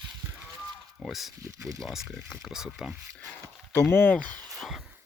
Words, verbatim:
Ось, будь ласка, яка красота. Тому